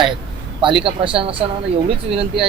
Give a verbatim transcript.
आहेत. पालिका प्रशासनाला एवढीच विनंती आहे